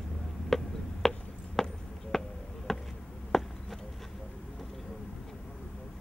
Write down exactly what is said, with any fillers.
(no speech)